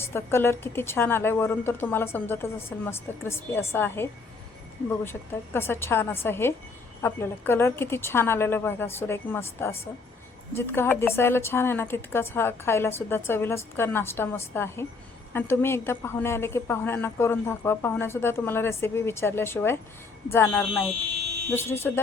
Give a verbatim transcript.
मस्त कलर किती छान आलाय, वरून तर तुम्हाला समजतच असेल मस्त क्रिस्पी असा आहे, बघू शकता कसं छान असं हे आपल्याला कलर किती छान आलेलं बघा, सुरेख मस्त असं. जितका हा दिसायला छान आहे ना तितकाच हा खायला सुद्धा चवीला सुद्धा नाश्ता मस्त आहे. आणि तुम्ही एकदा पाहुणे आले की पाहुण्यांना करून दाखवा, पाहुण्यासुद्धा तुम्हाला रेसिपी विचारल्याशिवाय जाणार नाहीत. दुसरीसुद्धा